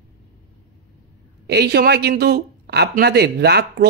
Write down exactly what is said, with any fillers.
এই সময় কিন্তু আপনাদের রাগ